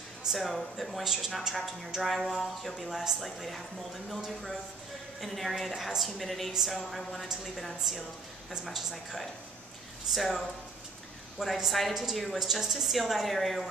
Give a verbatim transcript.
so that moisture is not trapped in your drywall. You'll be less likely to have mold and mildew growth in an area that has humidity, so I wanted to leave it unsealed as much as I could. So what I decided to do was just to seal that area